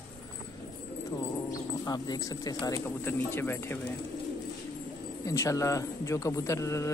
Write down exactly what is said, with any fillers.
तो आप देख सकते हैं सारे कबूतर नीचे बैठे हुए हैं। इंशाल्लाह जो कबूतर